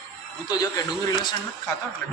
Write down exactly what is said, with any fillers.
હું તો જો કે ડુંગળી લસણ નથી ખાતો એટલે